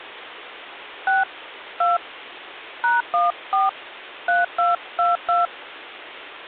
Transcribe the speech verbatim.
(no speech)